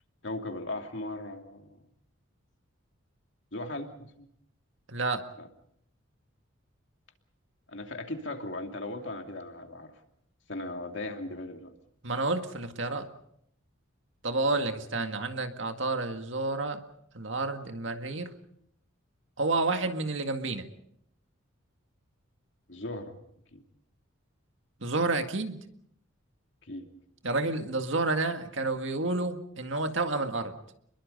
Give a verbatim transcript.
كوكب الأحمر. زحل. لا. لا. أنا ف... أكيد فاكره، أنت لو قلته أنا كده هبقى عارفه. بس أنا تايه عن دماغي دلوقتي. ما انا قلت في الاختيارات. طب اقول لك استنى، عندك عطارد، الزهرة، الارض، المريخ. هو واحد من اللي جنبينا. الزهرة أكيد. الزهرة اكيد. أكيد. يا راجل، ده الزهرة ده كانوا بيقولوا ان هو توأم الارض.